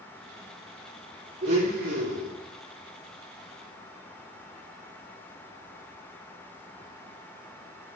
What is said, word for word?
(no speech)